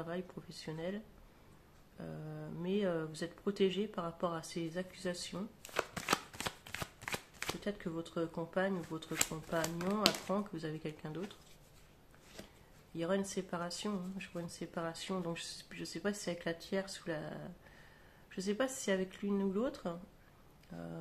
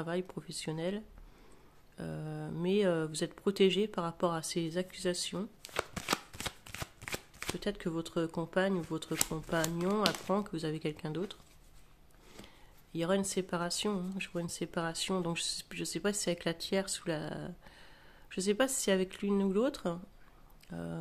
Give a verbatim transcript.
travail professionnel, euh, mais euh, vous êtes protégé par rapport à ces accusations. Peut-être que votre compagne ou votre compagnon apprend que vous avez quelqu'un d'autre. Il y aura une séparation, hein. Je vois une séparation, donc je ne sais pas si c'est avec la tierce ou la... Je ne sais pas si c'est avec l'une ou l'autre. Euh,